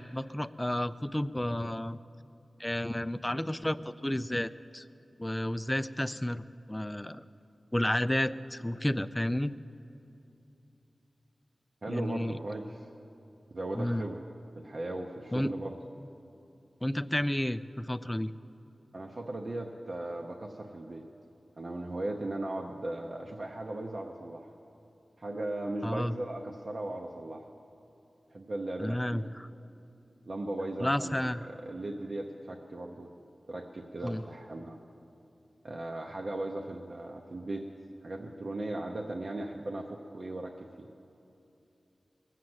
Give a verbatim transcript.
باقرأ آآ كُتب آآ متعلقة شوية بتطوير الذات، و وإزاي أستثمر و والعادات وكده فاهمني؟ حلو برضه يعني كويس. زودك إمم. خبرة في الحياة وفي الشغل وأن برضه. وأنت بتعمل إيه في الفترة دي؟ أنا الفترة ديت آه، بكسر في البيت. أنا من هواياتي إن أنا أقعد آه، أشوف أي حاجة بايظة أقعد أصلحها، حاجة مش آه، بايظة أكسرها وأقعد أصلحها. بحب اللعب ده تمام. فيه. لمبة بايظة لا أصل مثلا، آه، الليد ديت تتفك برضه، تركب كده إمم. وتفحمها. آه، حاجة بايظة في ال- في البيت، حاجات إلكترونية عادة يعني أحب أنا أفك وإيه وأركب فيه.